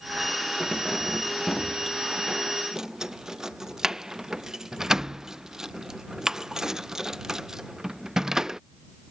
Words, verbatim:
(no speech)